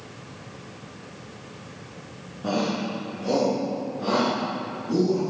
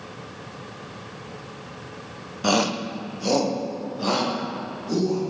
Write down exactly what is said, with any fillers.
Huh? Huh? Huh? Who?